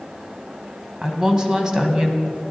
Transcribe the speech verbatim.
I once watched onion